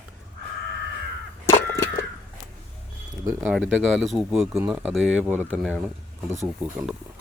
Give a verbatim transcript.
ഇത് ആടിൻ്റെ കാല് സൂപ്പ് വെക്കുന്ന അതേപോലെ തന്നെയാണ് അത് സൂപ്പ് വെക്കേണ്ടത്.